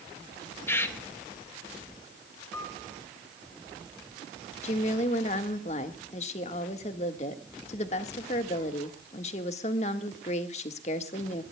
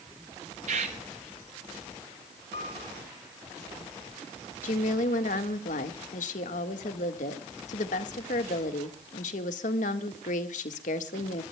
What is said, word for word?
She merely went on with life, as she always had lived it, to the best of her ability, and she was so numbed with grief she scarcely knew